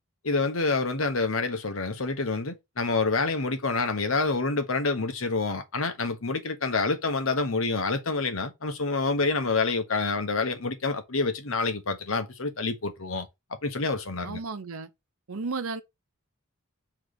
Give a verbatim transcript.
இத வந்து அவர் வந்து அந்த மேடையில சொல்றாரு. சொல்லிட்டு இது வந்து நம்ம ஒரு வேலைய முடிக்கோணும்னா, நம்ம ஏதாவது உருண்டு பிரண்டு முடிச்சுருவோம். ஆனா, நமக்கு முடிக்கிறதுக்கு அந்த அழுத்தம் வந்தா தான் முடியும். அழுத்தம் வரலைன்னா, நம்ம சும்மா சோம்பேறியா நம்ம வேலைய க அந்த வேலைய முடிக்காம அப்படியே வச்சுட்டு நாளைக்கு பார்த்துக்கலாம் அப்படின்னு சொல்லி தள்ளி போட்டுருவோம். அப்படின்னு சொல்லி அவர் சொன்னாருங்க. ஆமாங்க. உண்மதாங்க.